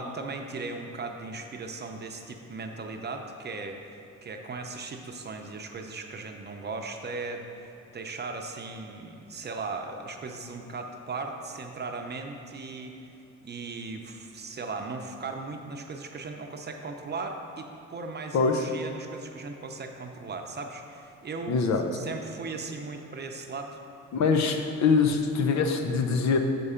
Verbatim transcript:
Também tirei um bocado de inspiração desse tipo de mentalidade, que é, que é com essas situações e as coisas que a gente não gosta, é deixar assim, sei lá, as coisas um bocado de parte, centrar a mente e, e sei lá, não focar muito nas coisas que a gente não consegue controlar e pôr mais energia nas coisas que a gente consegue controlar, sabes? Eu Exato. sempre fui assim muito para esse lado. Mas se tivesse de dizer